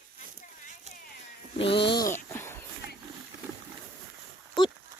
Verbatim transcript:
นี่อุ๊ย